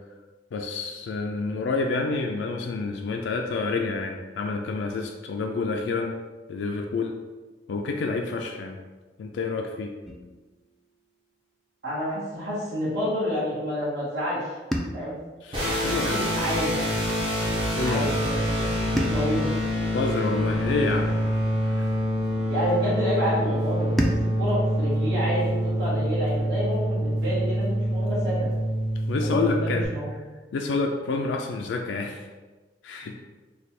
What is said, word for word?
بس من قريب يعني بقاله مثلا أسبوعين تلاتة رجع يعني عمل كام أسيست وجاب جول أخيرا لليفربول. هو كيكة لعيب فشخ يعني. أنت إيه رأيك فيه؟ انا حاسس حاسس ان بالمر يعني ما, ما تزعلش، فاهم؟ عادي، عادي، مش موهوب. بهزر والله إيه يا عم. يعني بجد لعيب عادي والله، بتمسك الكرة في رجليه عادي وتطلع لاي لعيبه، زي بالمر بالنسبه لي كده مش موهبه ساكا. ولسه أقول بالمر ده لك مش موهوب. لسه أقول لك بالمر أحسن من ساكا يعني.